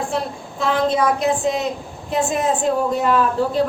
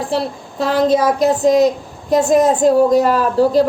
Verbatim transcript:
Kong गया, कैसे कैसे ऐसे हो गया, धोखे